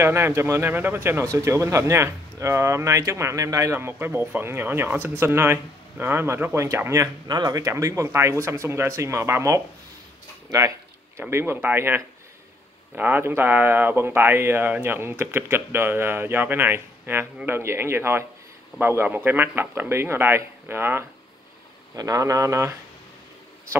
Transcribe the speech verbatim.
Anh em chào mừng anh em đến với channel sửa chữa Bình Thịnh nha. Ờ, hôm nay trước mặt anh em đây là một cái bộ phận nhỏ nhỏ xinh xinh thôi, đó mà rất quan trọng nha. Nó là cái cảm biến vân tay của Samsung Galaxy M ba mươi mốt. Đây, cảm biến vân tay ha. Đó, chúng ta vân tay nhận kịch kịch kịch rồi do cái này ha, nó đơn giản vậy thôi. Bao gồm một cái mắt đọc cảm biến ở đây, đó. Rồi nó nó nó sóc